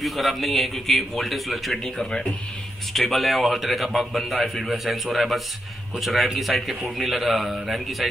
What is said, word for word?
भी खराब नहीं है क्योंकि वोल्टेज फ्लक्चुएट नहीं कर रहा है, स्टेबल है और हर तरह का बग बन रहा है, फीडबैक सेंस हो रहा है। बस कुछ रैम की साइड के पोर्ट नहीं लगा, रैम की साइड